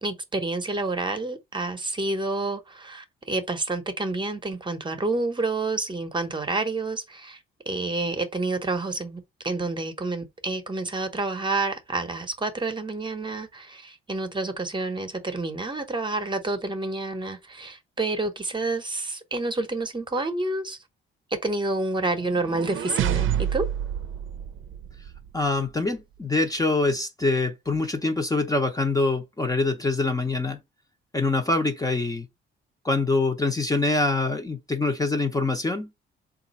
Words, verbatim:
Mi experiencia laboral ha sido eh, bastante cambiante en cuanto a rubros y en cuanto a horarios. Eh, he tenido trabajos en, en donde he, comen- he comenzado a trabajar a las cuatro de la mañana, en otras ocasiones he terminado de trabajar a las dos de la mañana, pero quizás en los últimos cinco años he tenido un horario normal de oficina. ¿Y tú? Am, también, de hecho, este, por mucho tiempo estuve trabajando horario de tres de la mañana en una fábrica y cuando transicioné a i tecnologías de la información,